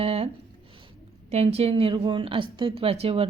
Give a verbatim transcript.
त्यांचे निर्गुण अस्तित्वाचे वर्णन